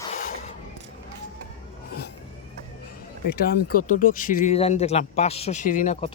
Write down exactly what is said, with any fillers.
এটা আমি কতটুক সিঁড়ি জানি দেখলাম, পাঁচশো সিঁড়ি না কত